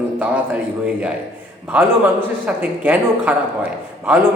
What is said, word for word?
তাড়াতাড়ি হয়ে যায়। ভালো মানুষের সাথে কেন খারাপ হয়, ভালো